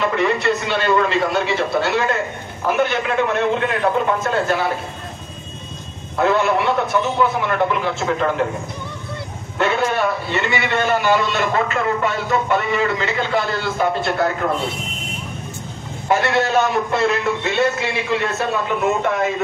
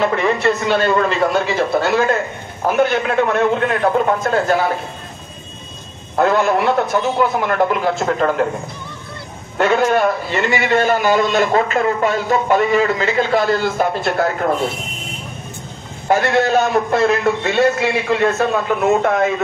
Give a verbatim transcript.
అప్పుడు ఏం చేసింది అనేది కూడా మీకు అందరికీ చెప్తాను. ఎందుకంటే అందరు చెప్పినట్టు మనం ఊరికే డబ్బులు పంచలేదు జనాలకి. అది వాళ్ళ ఉన్నత చదువు కోసం మన డబ్బులు ఖర్చు పెట్టడం జరిగింది. దగ్గర ఎనిమిది వేల నాలుగు వందల కోట్ల రూపాయలతో పదిహేడు మెడికల్ కాలేజీలు స్థాపించే కార్యక్రమం చేశాం. పదివేల ముప్పై రెండు విలేజ్ క్లినిక్లు చేశాం. దాంట్లో నూట ఐదు